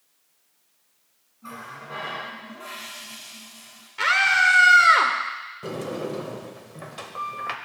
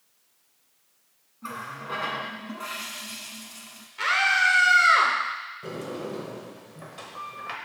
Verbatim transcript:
(no speech)